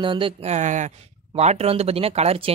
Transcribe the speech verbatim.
வந்து வாட்டர் வந்து பார்த்திங்கன்னா கலர் சேஞ்ச்